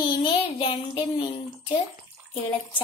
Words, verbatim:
ഇനി രണ്ട് മിനിറ്റ് തിളച്ച